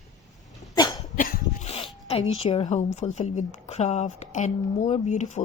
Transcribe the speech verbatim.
I wish your home fulfilled with craft and more beautiful